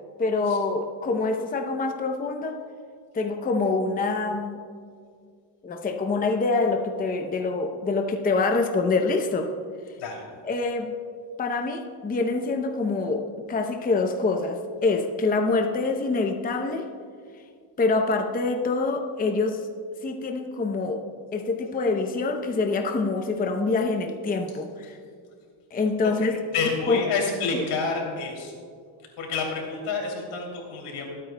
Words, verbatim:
pero como esto es algo más profundo, tengo como una, no sé, como una idea de lo que te, de lo, de lo que te va a responder, ¿listo? Dale. Eh, para mí vienen siendo como casi que dos cosas. Es que la muerte es inevitable, pero aparte de todo, ellos sí tienen como este tipo de visión que sería como si fuera un viaje en el tiempo. Entonces... Te voy a explicar eso, porque la pregunta es un tanto, como diríamos,